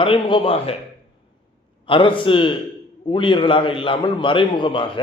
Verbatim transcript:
மறைமுகமாக அரசு ஊழியர்களாக இல்லாமல் மறைமுகமாக